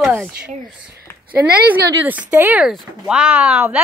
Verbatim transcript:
ledge. And then he's gonna do the stairs. Wow, that